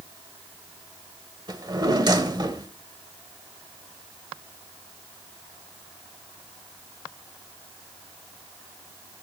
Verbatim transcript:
(no speech)